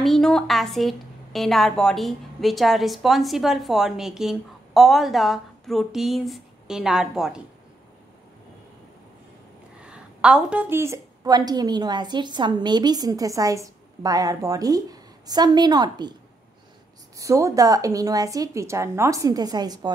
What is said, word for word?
amino acid in our body which are responsible for making all the proteins in our body. Out of these twenty amino acids, some may be synthesized by our body, some may not be. So the amino acids which are not synthesized by